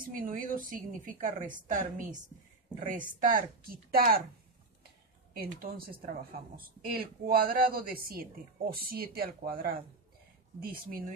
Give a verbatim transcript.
Disminuido significa restar, mis. Restar, quitar. Entonces trabajamos el cuadrado de siete o siete al cuadrado. Disminuido.